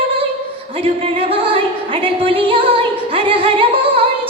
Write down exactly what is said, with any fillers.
ഒരു കണവായി അടൽ പൊലിയായി ഹരഹരമായി